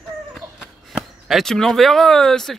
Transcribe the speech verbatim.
Eh, tu me l'enverras, euh, celle